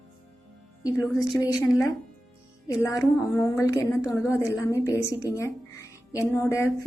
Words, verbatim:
இவ்வளோ சுச்சுவேஷனில் எல்லாரும் அவங்கவுங்களுக்கு என்ன தோணுதோ அது எல்லாமே பேசிட்டீங்க. என்னோட